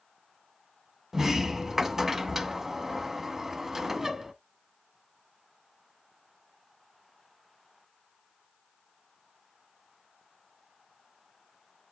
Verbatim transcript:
(no speech)